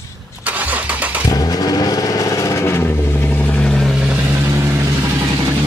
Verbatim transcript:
(no speech)